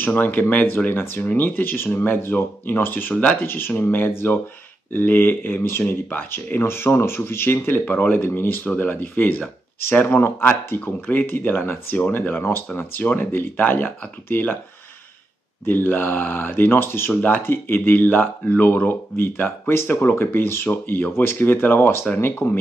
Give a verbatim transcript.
Ci sono anche in mezzo le Nazioni Unite, ci sono in mezzo i nostri soldati, ci sono in mezzo le eh, missioni di pace, e non sono sufficienti le parole del Ministro della Difesa. Servono atti concreti della nazione, della nostra nazione, dell'Italia, a tutela della, dei nostri soldati e della loro vita. Questo è quello che penso io. Voi scrivete la vostra nei commenti.